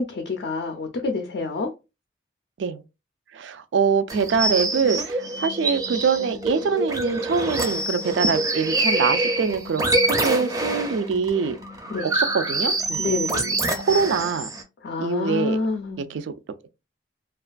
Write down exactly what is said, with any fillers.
계기가 어떻게 되세요? 네. 어 배달 앱을 사실 그전에 예전에는 처음에는 그런 배달 앱 앱이 처음 나왔을 때는 그렇게 크게 쓰는 일이 네. 없었거든요. 근데 네네. 코로나 이후에 아. 이게 계속 이렇게